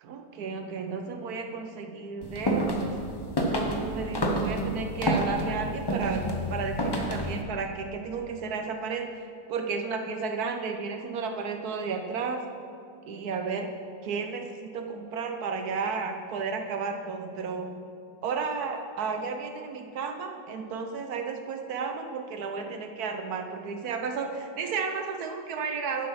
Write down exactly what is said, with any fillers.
Ok, ok, entonces voy a conseguir de esos. Como te digo, voy a tener que hablarle a alguien para, para decirme también para qué, qué tengo que hacer a esa pared, porque es una pieza grande, viene siendo la pared toda de atrás y a ver qué necesito comprar para ya poder acabar todo. Pero ahora ah, ya viene mi cama, entonces ahí después te hablo porque la voy a tener que armar, porque dice Amazon, dice Amazon según que va a llegar.